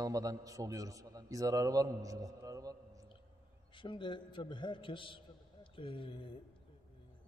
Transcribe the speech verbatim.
almadan soluyoruz. Bir zararı var mı vücuda? Şimdi tabii herkes e,